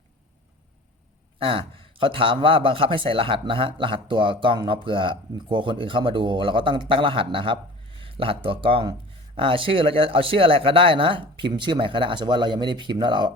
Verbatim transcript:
อ่าเขาถามว่าบังคับให้ใส่รหัสนะฮะรหัสตัวกล้องเนาะเผื่อกลัวคนอื่นเข้ามาดูเราก็ตั้งตั้งรหัสนะครับรหัสตัวกล้องอ่าชื่อเราจะเอาชื่ออะไรก็ได้นะพิมพ์ชื่อใหม่ก็ได้สมมติว่าเรายังไม่ได้พิมพ์แล้วเรา